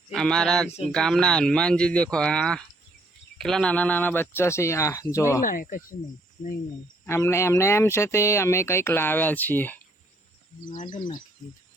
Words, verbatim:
અમારા ગામના હનુમાનજી દેખો આ કેટલા નાના નાના બચ્ચા છે આ જો અમને એમને એમ છે તે અમે કંઈક લાવ્યા છીએ